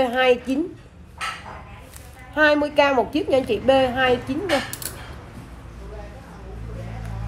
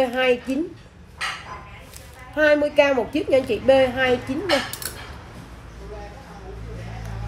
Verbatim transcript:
hai mươi chín, hai mươi k một chiếc nha anh chị, B hai mươi chín nha.